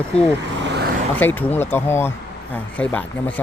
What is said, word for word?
คู่เอาใส่ถุงแล้วก็ห่ออ่าใส่บาตรเนี่ยมา